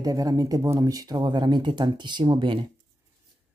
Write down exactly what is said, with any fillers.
ed è veramente buono, mi ci trovo veramente tantissimo bene.